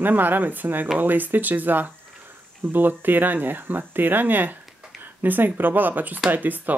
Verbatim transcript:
ne maramice, nego listići za blotiranje, matiranje. Nisam ih probala pa ću staviti isto